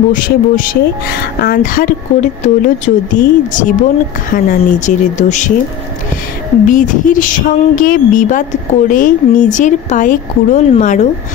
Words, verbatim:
বসে বসে আঁধার করে তোলো যদি জীবনখানা নিজের দোষে। বিধির সঙ্গে বিবাদ করে নিজের পায়ে কুড়োল মারো।